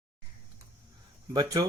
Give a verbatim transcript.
बच्चों,